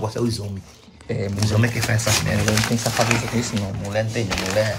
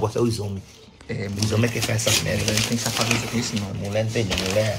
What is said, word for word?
Você é os homens. É, os homens que fazem essas merdas, não tem safadeza com isso não. Mulher não tem, mulher.